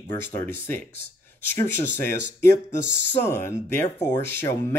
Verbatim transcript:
verse thirty-six. Scripture says, if the Son therefore shall make